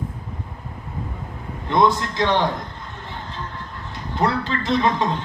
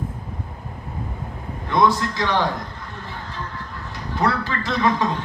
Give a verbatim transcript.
யோசிக்கிறாய். புல்பிட்டில் கொண்டு